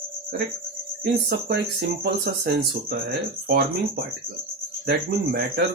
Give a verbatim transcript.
Correct. इन सबका एक simple सा सेंस होता है forming particle, that mean matter